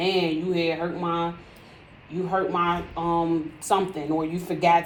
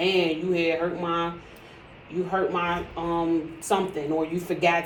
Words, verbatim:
and you had hurt my, you hurt my um something, or you forgot